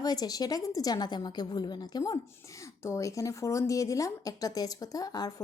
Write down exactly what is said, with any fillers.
হয়েছে সেটা কিন্তু জানাতে আমাকে ভুলবে না, কেমন? তো এখানে ফোড়ন দিয়ে দিলাম একটা তেজপাতা আর